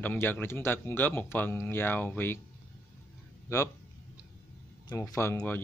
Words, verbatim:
động vật là chúng ta cũng góp một phần vào việc góp một phần vào